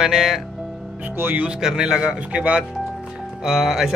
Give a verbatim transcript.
मैंने इसको यूज़ करने लगा। उसके बाद आ, ऐसा